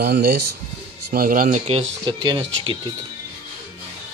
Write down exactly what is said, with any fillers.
Grande es, es más grande que esos que tienes, chiquitito.